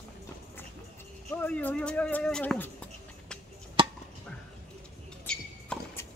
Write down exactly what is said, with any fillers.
Ôi ôi ôi ôi ôi ôi.